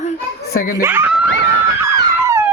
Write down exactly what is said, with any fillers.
second